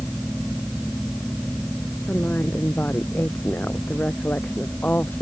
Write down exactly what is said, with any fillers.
Her mind and body ached now with the recollection of all she